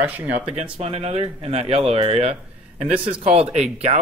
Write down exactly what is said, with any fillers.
brushing up against one another in that yellow area. And this is called a Gauss